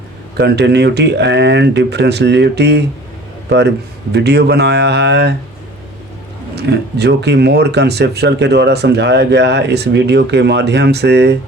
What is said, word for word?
Continuity and डिफरेंशियलिटी पर video बनाया है जो कि मोर कंसेप्चुअल के द्वारा समझाया गया है। इस वीडियो के माध्यम से